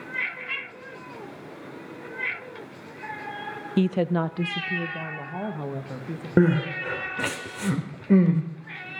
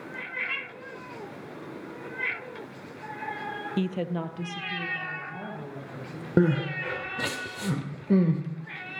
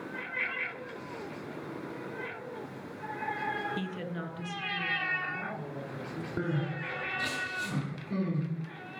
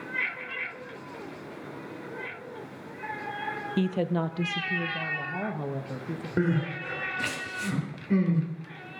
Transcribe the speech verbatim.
Heath had not disappeared down the hall, however.